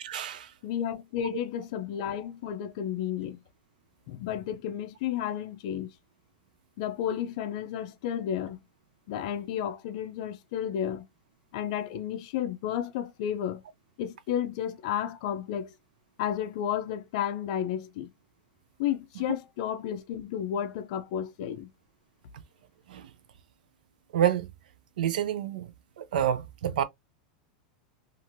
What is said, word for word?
We have traded the sublime for the convenient, but the chemistry hasn't changed. The polyphenols are still there, the antioxidants are still there, and that initial burst of flavor is still just as complex as it was the Tang dynasty. We just stopped listening to what the cup was saying. Well, listening uh, the part